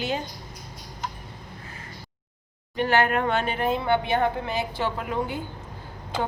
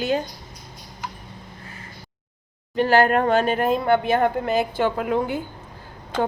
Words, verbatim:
लिए बिस्मिल्लाहिर्रहमानिर्रहीम। अब यहाँ पे मैं एक चॉपर लूँगी।